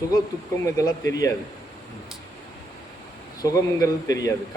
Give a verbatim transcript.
சுக துக்கம் இதெல்லாம் தெரியாது, சுகம்ங்கிறது தெரியாது.